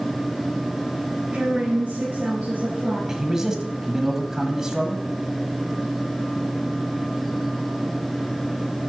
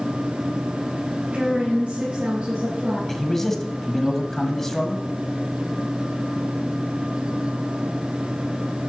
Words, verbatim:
During six ounces of flat. And he resisted. He can overcome in the struggle.